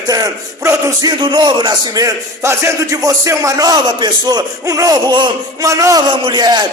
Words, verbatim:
produzindo um novo nascimento, fazendo de você uma nova pessoa, um novo homem, uma nova mulher.